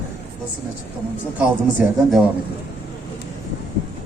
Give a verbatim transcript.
Basın açıklamamıza kaldığımız yerden devam edelim.